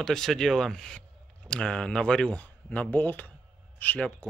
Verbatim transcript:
Это все дело наварю на болт шляпку.